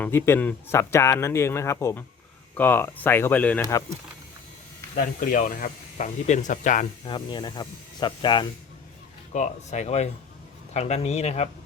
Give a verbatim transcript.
ที่เป็นสับจานนั่นเองนะครับผมก็ใส่เข้าไปเลยนะครับด้านเกลียวนะครับฝั่งที่เป็นสับจานนะครับเนี่ยนะครับสับจานก็ใส่เข้าไปทางด้านนี้นะครับ